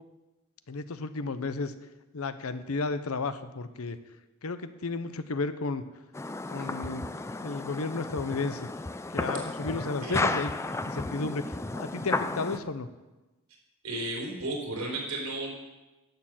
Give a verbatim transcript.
en estos últimos meses la cantidad de trabajo, porque creo que tiene mucho que ver con, con el gobierno estadounidense, que ha subido los aranceles y hay incertidumbre. ¿A ti te ha afectado eso o no? Eh, un poco, realmente no,